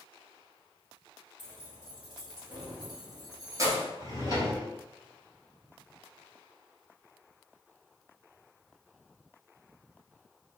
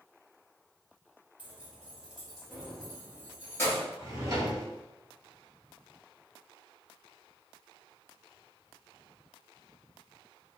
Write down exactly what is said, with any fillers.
(no speech)